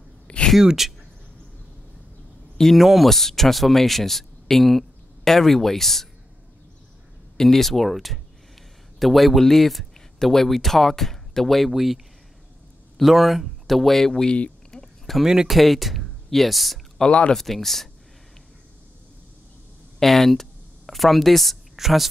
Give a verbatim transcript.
huge, enormous transformations in every ways in this world. The way we live, the way we talk, the way we learn, the way we communicate. Yes, a lot of things. And from this transformation,